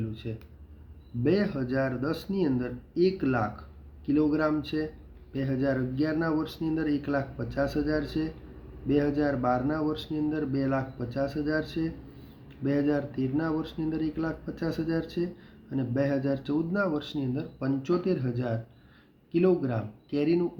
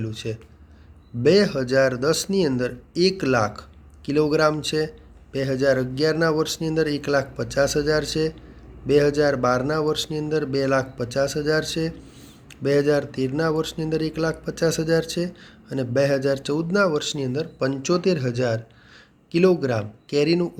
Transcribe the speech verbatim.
છે। બે હજાર દસની અંદર એક લાખ કિલોગ્રામ છે। બે હજાર અગિયારના વર્ષની અંદર એક લાખ પચાસ હજાર છે। બે હજાર બારના વર્ષની અંદર બે લાખ પચાસ હજાર છે। બે હજાર તેરના વર્ષની અંદર એક લાખ પચાસ હજાર છે અને બે હજાર ચૌદના વર્ષની અંદર પંચોતેર હજાર કિલોગ્રામ કેરીનું